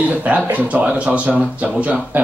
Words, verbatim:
第一就作為一個收商咧，就冇將誒